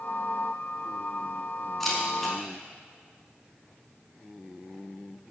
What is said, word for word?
(no speech)